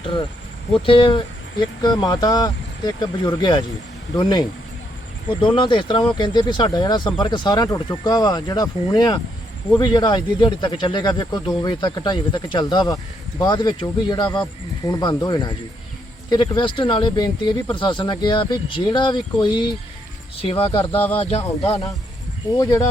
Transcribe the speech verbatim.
ਉੱਥੇ ਇੱਕ ਮਾਤਾ ਤੇ ਇੱਕ ਬਜ਼ੁਰਗ ਆ ਜੀ, ਦੋਨੇ ਹੀ। ਉਹ ਦੋਨਾਂ ਦੇ ਇਸ ਤਰ੍ਹਾਂ ਉਹ ਕਹਿੰਦੇ ਵੀ ਸਾਡਾ ਜਿਹੜਾ ਸੰਪਰਕ ਸਾਰਾ ਟੁੱਟ ਚੁੱਕਾ ਵਾ, ਜਿਹੜਾ ਫੋਨ ਆ ਉਹ ਵੀ ਜਿਹੜਾ ਅੱਜ ਦੀ ਦਿਹਾੜੀ ਤੱਕ ਚੱਲੇਗਾ। ਵੇਖੋ ਦੋ ਵਜੇ ਤੱਕ ਢਾਈ ਵਜੇ ਤੱਕ ਚੱਲਦਾ ਵਾ, ਬਾਅਦ ਵਿੱਚ ਉਹ ਵੀ ਜਿਹੜਾ ਵਾ ਫੋਨ ਬੰਦ ਹੋ ਜਾਣਾ ਜੀ। ਤੇ ਰਿਕਵੈਸਟ ਨਾਲੇ ਬੇਨਤੀ ਇਹ ਵੀ ਪ੍ਰਸ਼ਾਸਨ ਅੱਗੇ ਆ ਵੀ ਜਿਹੜਾ ਵੀ ਕੋਈ ਸੇਵਾ ਕਰਦਾ ਵਾ ਜਾਂ ਆਉਂਦਾ ਨਾ, ਉਹ ਜਿਹੜਾ